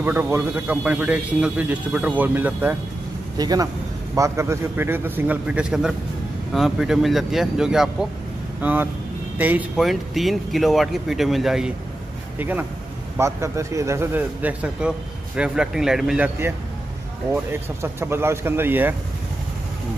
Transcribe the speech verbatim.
Distributor wall के company fit एक single piece distributor wall मिल जाता है, ठीक है ना। बात करते हैं इसके पीटे की, तो सिंगल पीटे इसके अंदर पीटे मिल जाती है, जो कि आपको तेईस पॉइंट तीन किलोवाट की पीटे मिल जाएगी, ठीक है ना। बात करते हैं इसकी, इधर से देख सकते हो रिफ्लेक्टिंग लाइट मिल जाती है। और एक सबसे अच्छा बदलाव इसके अंदर ये है,